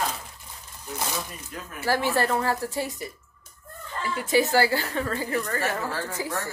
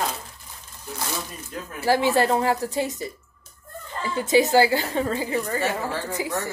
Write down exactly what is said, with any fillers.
There's nothing different. That means I don't have to taste it. If it tastes like a regular burger, I don't have to taste it.